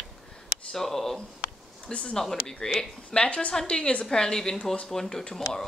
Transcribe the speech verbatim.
So this is not going to be great. Mattress hunting is apparently been postponed to tomorrow.